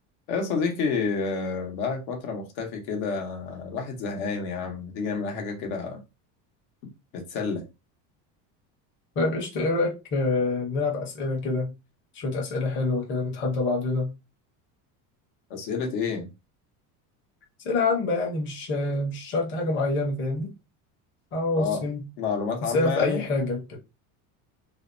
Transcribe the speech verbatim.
يا صديقي، آه، بقالك فترة مختفي كده. الواحد زهقان يا عم، تيجي نعمل حاجة كده نتسلى. طيب قشطة، إيه رأيك آه، نلعب أسئلة كده؟ شوية أسئلة حلوة كده نتحدى بعضنا. أسئلة إيه؟ أسئلة عامة يعني مش آه، مش شرط حاجة معينة، فاهمني؟ أه بس آه، معلومات أسئلة عامة في أي يعني. حاجة كده.